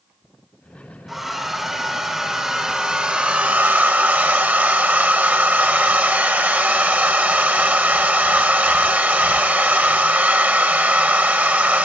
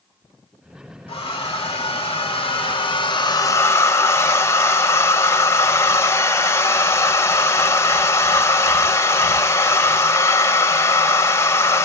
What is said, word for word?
(no speech)